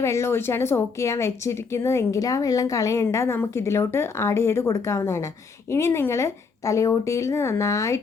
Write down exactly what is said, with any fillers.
വെള്ളം ഒഴിച്ചാണ് സോക്ക് ചെയ്യാൻ വെച്ചിരിക്കുന്നതെങ്കിൽ ആ വെള്ളം കളയണ്ട, നമുക്കിതിലോട്ട് ആഡ് ചെയ്ത് കൊടുക്കാവുന്നതാണ്. ഇനി നിങ്ങൾ തലയോട്ടിയിൽ നിന്ന് നന്നായിട്ട്